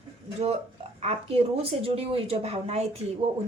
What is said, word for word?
जो आपकी रूह से जुड़ी हुई जो भावनाएं थी वो